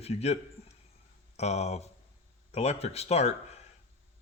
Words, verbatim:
If you get uh, electric start,